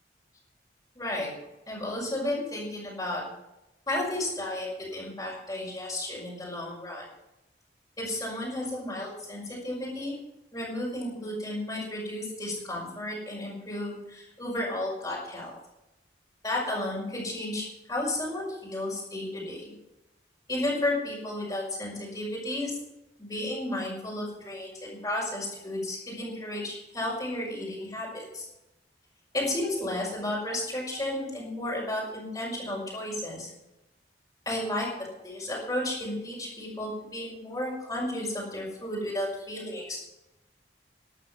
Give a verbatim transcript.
Right. I've also been thinking about how this diet could impact digestion in the long run. If someone has a mild sensitivity, removing gluten might reduce discomfort and improve overall gut health. That alone could change how someone feels day to day. Even for people without sensitivities, being mindful of grains and processed foods could encourage healthier eating habits. It seems less about restriction and more about intentional choices. I like that this approach can teach people to be more conscious of their food without feeling